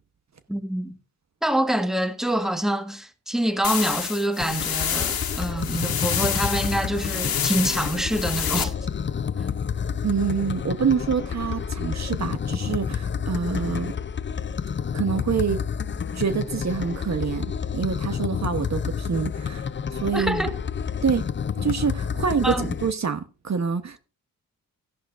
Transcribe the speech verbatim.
嗯，但我感觉就好像听你刚刚描述，就感觉，嗯、你的婆婆他们应该就是挺强势的那种。嗯，我不能说他强势吧，只是呃，可能会觉得自己很可怜，因为他说的话我都不听，所以对，就是换一个角度想，可能